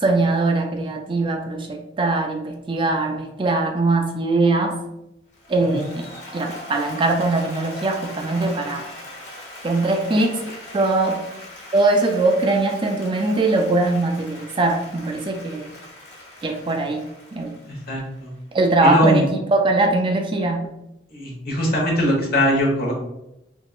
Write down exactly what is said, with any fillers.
soñadora, creativa, proyectar, investigar, mezclar nuevas ideas eh, y apalancarte en la tecnología justamente para que en tres clics todo, todo eso que vos craneaste en tu mente lo puedas materializar. Me parece que, que es por ahí el, Exacto. el trabajo en Pero, equipo con la tecnología. y, y justamente lo que estaba yo colo-